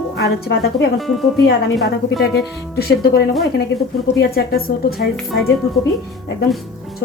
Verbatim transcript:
আর হচ্ছে বাঁধাকপি। এখন ফুলকপি আর আমি বাঁধাকপিটাকে একটু সেদ্ধ করে নেবো। এখানে কিন্তু ফুলকপি আছে একটা ছোটো সাইজের ফুলকপি, একদম